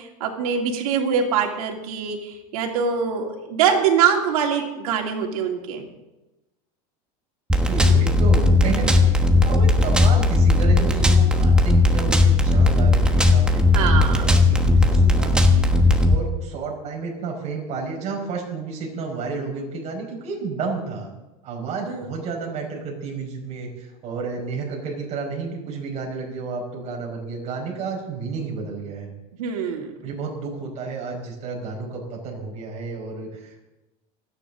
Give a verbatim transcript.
अपने बिछड़े हुए पार्टनर के, या तो दर्दनाक वाले गाने होते हैं उनके। जी, वही तो कहीं न और एक कमाल की सिंगर है जो गाते एकदम मतलब शानदार है, जैसे आपने हाँ, बोला कि तुझे सुना और शॉर्ट टाइम में इतना फेम पा लिया, जहाँ फर्स्ट मूवी से इतना वायरल हो गए उनके गाने क्योंकि एक दम था। आवाज़ हुँ, बहुत ज़्यादा मैटर करती है म्यूज़िक में और नेहा कक्कड़ की तरह नहीं कि कुछ भी गाने लग जाओ आप तो गाना बन गया। गाने का आज मीनिंग ही बदल गया है। हुँ। मुझे बहुत दुःख होता है आज जिस तरह गानों का पतन हो गया है और